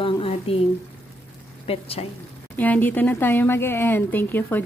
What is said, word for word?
ang ating petchay. Yan, dito na tayo mag-e-end. Thank you for